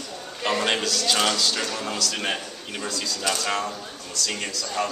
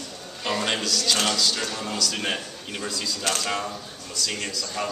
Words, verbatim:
Uh, my name is John Strickland. I'm a student at University of Houston Downtown. I'm a senior in psychology.